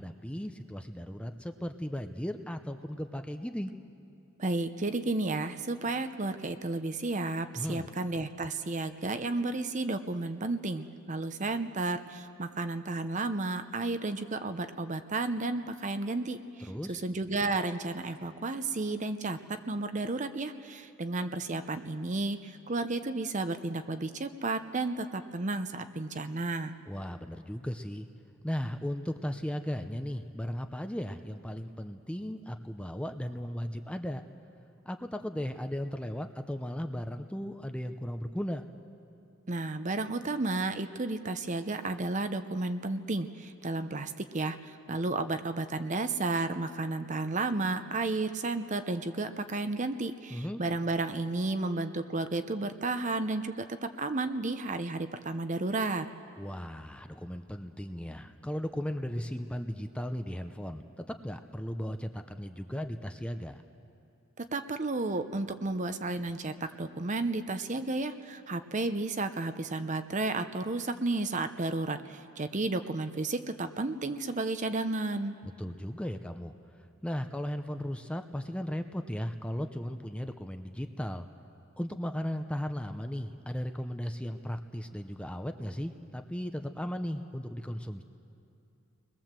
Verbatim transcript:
Tapi situasi darurat seperti banjir ataupun gempa kayak gini. Baik, jadi gini ya, supaya keluarga itu lebih siap, Hmm, siapkan deh tas siaga yang berisi dokumen penting, lalu senter, makanan tahan lama, air dan juga obat-obatan dan pakaian ganti. terus? Susun juga rencana evakuasi dan catat nomor darurat ya. Dengan persiapan ini, keluarga itu bisa bertindak lebih cepat dan tetap tenang saat bencana. Wah, bener juga sih. Nah, untuk tas siaganya nih, barang apa aja ya yang paling penting aku bawa dan yang wajib ada? Aku takut deh ada yang terlewat atau malah barang tuh ada yang kurang berguna. Nah, barang utama itu di tas siaga adalah dokumen penting dalam plastik ya. Lalu obat-obatan dasar, makanan tahan lama, air, senter, dan juga pakaian ganti. Mhm. Barang-barang ini membantu keluarga itu bertahan dan juga tetap aman di hari-hari pertama darurat. Wah, dokumen penting ya. Kalau dokumen udah disimpan digital nih di handphone, tetap nggak perlu bawa cetakannya juga di tas siaga? Tetap perlu untuk membawa salinan cetak dokumen di tas siaga ya. H P bisa kehabisan baterai atau rusak nih saat darurat. Jadi dokumen fisik tetap penting sebagai cadangan. Betul juga ya kamu. Nah, kalau handphone rusak pasti kan repot ya kalau cuma punya dokumen digital. Untuk makanan yang tahan lama nih, ada rekomendasi yang praktis dan juga awet nggak sih? Tapi tetap aman nih untuk dikonsumsi.